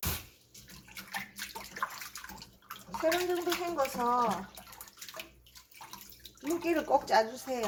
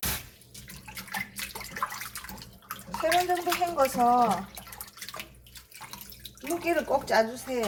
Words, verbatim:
세 번 정도 헹궈서 물기를 꼭 짜주세요.